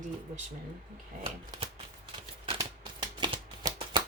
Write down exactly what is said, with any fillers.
Wishman. Okay.